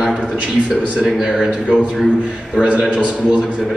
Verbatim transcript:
with the chief that was sitting there and to go through the residential schools exhibit.